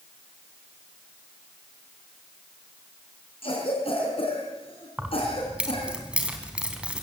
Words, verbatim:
(no speech)